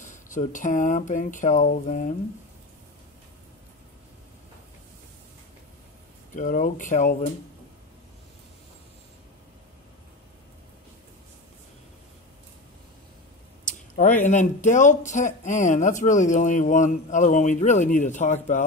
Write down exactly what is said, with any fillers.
So temp in Kelvin. Good old Kelvin. All right, and then delta N, that's really the only one other one we really need to talk about.